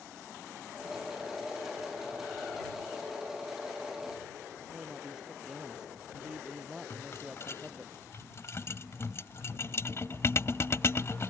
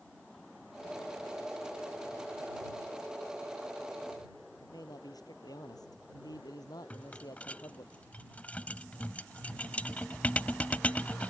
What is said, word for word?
No napisco plus. Hindi lima, ini siapkan satu.